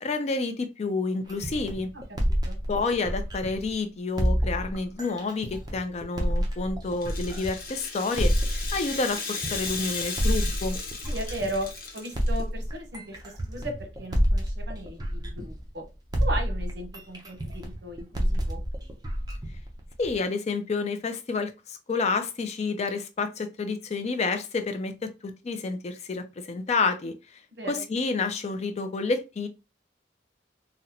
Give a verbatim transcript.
Rende i riti più inclusivi. Ho capito. Poi adattare riti o crearne di nuovi che tengano conto delle diverse storie aiuta a rafforzare l'unione del gruppo. Sì, è vero. Ho visto persone sentirsi escluse perché non conoscevano i riti di gruppo. Tu hai un esempio concreto di rito inclusivo? Sì, ad esempio nei festival scolastici dare spazio a tradizioni diverse permette a tutti di sentirsi rappresentati. Vero? Così nasce un rito collettivo